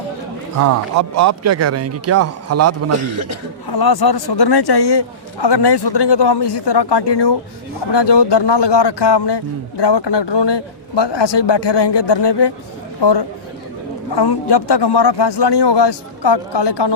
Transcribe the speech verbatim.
हाँ, अब आप क्या कह रहे हैं कि क्या हालात बना दिए? हालात सर सुधरने चाहिए, अगर नहीं सुधरेंगे तो हम इसी तरह कंटिन्यू अपना जो धरना लगा रखा है हमने ड्राइवर कंडक्टरों ने, बस ऐसे ही बैठे रहेंगे धरने पे। और हम जब तक हमारा फैसला नहीं होगा इसका काले कानून